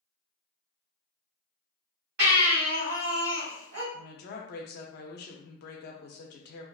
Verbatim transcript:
When a drought breaks up, I wish it wouldn't break up with such a terrible